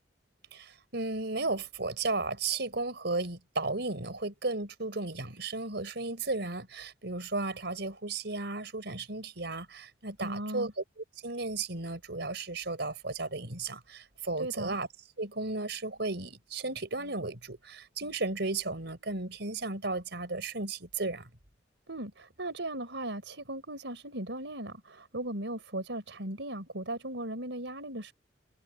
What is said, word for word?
嗯，没有佛教啊，气功和以导引呢会更注重养生和顺应自然，比如说啊，调节呼吸啊，舒展身体啊。那打坐和啊，心练习呢，主要是受到佛教的影响，否对的。则啊，气功呢是会以身体锻炼为主，精神追求呢更偏向道家的顺其自然。嗯，那这样的话呀，气功更像身体锻炼了。如果没有佛教的禅定啊，古代中国人面对压力的时